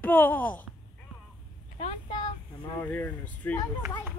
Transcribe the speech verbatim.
ball. I'm out here in the street with